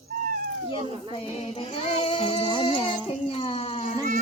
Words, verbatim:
Yên về đấy